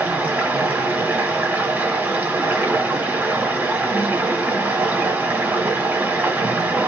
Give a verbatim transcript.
(no speech)